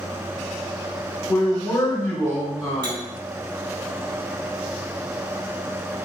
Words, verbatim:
Where were you all night?